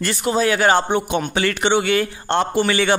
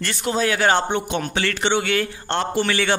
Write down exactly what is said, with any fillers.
जिसको भाई अगर आप लोग कंप्लीट करोगे आपको मिलेगा